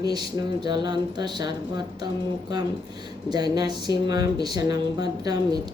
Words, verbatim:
বিষ্ণু জ্বলন্ত সর্বতমুখম জৈনাসীমা বিষ্ণং ভদ্রম